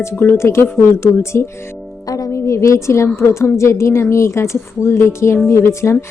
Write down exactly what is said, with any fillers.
গাছগুলো থেকে ফুল তুলছি। আর আমি ভেবেছিলাম প্রথম যেদিন আমি এই গাছে ফুল দেখি আমি ভেবেছিলাম